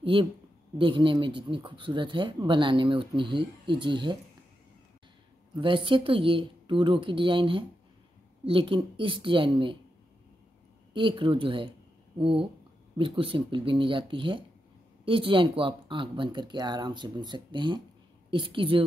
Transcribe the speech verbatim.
ये देखने में जितनी खूबसूरत है बनाने में उतनी ही इजी है। वैसे तो ये टू रो की डिज़ाइन है, लेकिन इस डिज़ाइन में एक रो जो है वो बिल्कुल सिंपल बिनी जाती है। इस डिज़ाइन को आप आंख बंद करके आराम से बुन सकते हैं। इसकी जो